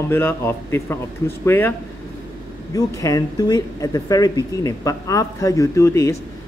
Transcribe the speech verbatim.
formula of difference of two square. You can do it at the very beginning, but after you do this,